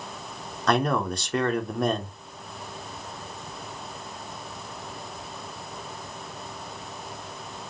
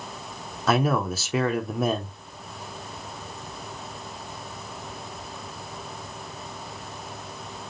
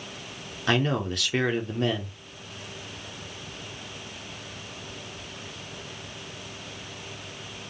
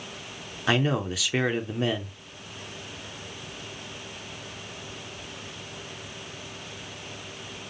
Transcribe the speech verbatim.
I know the spirit of the men.